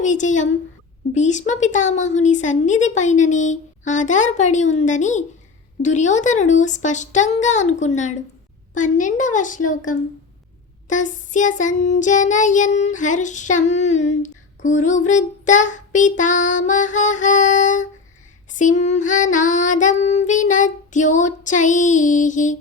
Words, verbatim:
విజయం భీష్మ పితామహుని సన్నిధి పైననే ఆధారపడి ఉందని దుర్యోధనుడు స్పష్టంగా అనుకున్నాడు. పన్నెండవ శ్లోకం. తస్య సంజనయన్ హర్షం కురు వృద్ధః పితామహః సింహనాదం వినద్యోచ్చైః